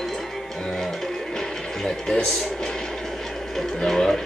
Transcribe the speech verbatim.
uh, like this, blow up.